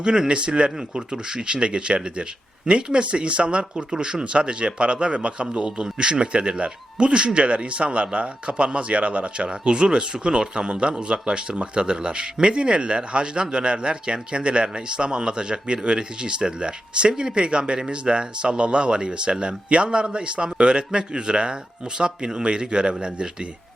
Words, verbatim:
bugünün nesillerinin kurtuluşu için de geçerlidir. Ne hikmetse insanlar kurtuluşun sadece parada ve makamda olduğunu düşünmektedirler. Bu düşünceler insanlarla kapanmaz yaralar açarak huzur ve sükun ortamından uzaklaştırmaktadırlar. Medineliler hacdan dönerlerken kendilerine İslam anlatacak bir öğretici istediler. Sevgili Peygamberimiz de sallallahu aleyhi ve sellem yanlarında İslam'ı öğretmek üzere Musab bin Umeyr'i görevlendirdi.